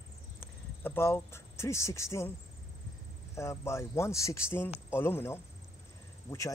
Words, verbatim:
about three sixteen uh, by one sixteen aluminum, which I